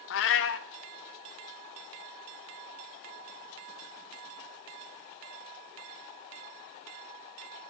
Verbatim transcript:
(no speech)